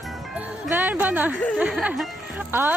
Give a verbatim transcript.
Ver bana.